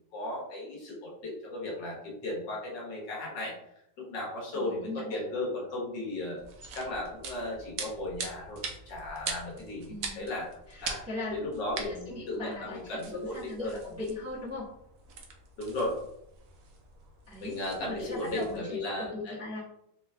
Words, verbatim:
có cái sự ổn định cho cái việc là kiếm tiền qua cái đam mê ca hát này. Lúc nào có show Ừm, thì mới công có nhận đấy. tiền cơ, còn không thì, ờ, chắc là cũng, ơ, chỉ có ngồi nhà thôi, cũng chả làm được cái gì. Thì mình thấy Ừm. là, à, Thế là đến lúc đó bây giờ mình suy nghĩ của tự bạn nhận là là mình lại cần thiên sự hướng ổn sang định cái việc hơn. là ổn định hơn, đúng không? Đúng rồi. Mình, Đấy, à, cần mình cái nghĩ sự là ổn bắt đầu định mọi bởi vì chuyện sẽ từ là từ từ đấy. bạn ạ.